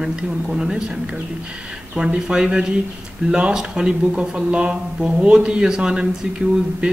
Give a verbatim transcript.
थी उनको उन्होंने सेंड कर दी। ट्वेंटी फाइव है जी, लास्ट होली बुक ऑफ अल्लाह, बहुत ही आसान एमसीक्यूज